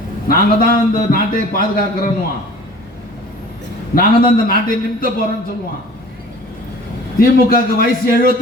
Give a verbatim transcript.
நாங்க தான் இந்த நாட்டை பாதுகாக்கிறோன்னுவான், நாங்க தான் இந்த நாட்டை நிறுத்த போறோம்னு சொல்லுவான். திமுகவுக்கு வயசு எழுபத்தி